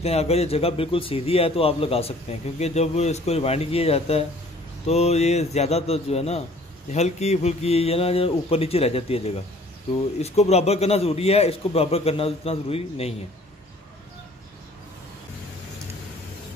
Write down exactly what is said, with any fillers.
अगर ये जगह बिल्कुल सीधी है तो आप लगा सकते हैं, क्योंकि जब इसको रिवाइंड किया जाता है तो ये ज़्यादातर जो है ना हल्की फुल्की ये ना ऊपर नीचे रह जाती है जगह, तो इसको बराबर करना ज़रूरी है, इसको बराबर करना इतना ज़रूरी नहीं है।